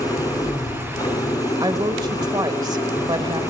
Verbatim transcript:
I wrote you twice, but have